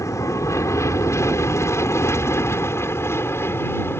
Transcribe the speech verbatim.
(no speech)